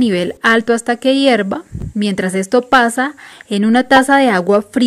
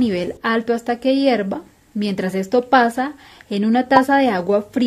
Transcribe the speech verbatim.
nivel alto hasta que hierva. Mientras esto pasa, en una taza de agua fría